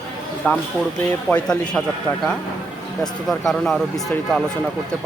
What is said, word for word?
দাম পড়বে পঁয়তাল্লিশ হাজার টাকা। ব্যস্ততার কারণে আরও বিস্তারিত আলোচনা করতে